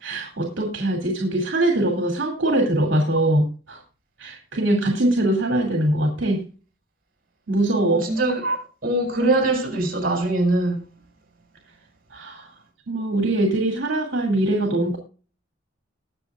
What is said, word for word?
어떻게 하지? 저기 산에 들어가서 산골에 들어가서 그냥 갇힌 채로 살아야 되는 것 같아. 무서워. 진짜, 어, 그래야 될 수도 있어, 나중에는. 정말 우리 애들이 살아갈 미래가 너무